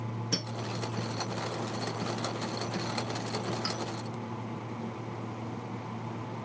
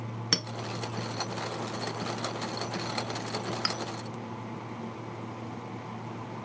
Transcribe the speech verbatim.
(no speech)